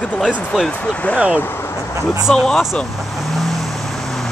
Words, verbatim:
Look at the license plate, it's flipped down. It's so awesome.